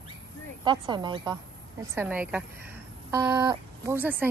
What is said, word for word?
That's Omega. That's Omega. Uh, what was I saying?